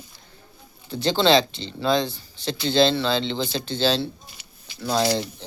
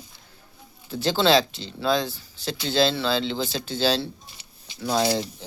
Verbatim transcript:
তো যে কোনো একটি, নয় সেট ডিজাইন, নয় লিভো সেট ডিজাইন, নয়